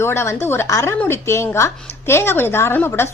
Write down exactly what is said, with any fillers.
இதோட வந்து ஒரு அரை முடி தேங்காய் தேங்காய் கொஞ்சம் தாராளமா போட்டா